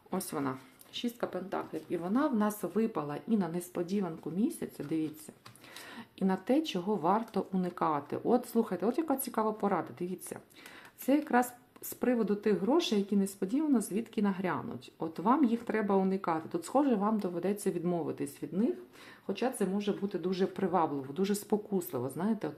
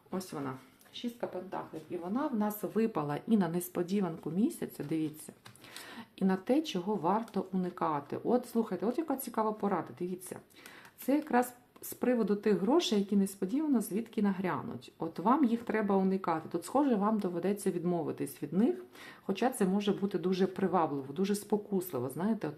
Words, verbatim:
Ось вона, шістка пентаклів. І вона в нас випала і на несподіванку місяця, дивіться, і на те, чого варто уникати. От, слухайте, от яка цікава порада, дивіться. Це якраз з приводу тих грошей, які несподівано звідки нагрянуть. От вам їх треба уникати. Тут, схоже, вам доведеться відмовитись від них, хоча це може бути дуже привабливо, дуже спокусливо, знаєте, от